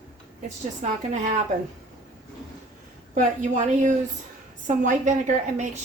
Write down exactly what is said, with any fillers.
It's just not going to happen. But you want to use some white vinegar and make